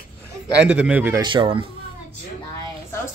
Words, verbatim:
The end of the movie, they show him.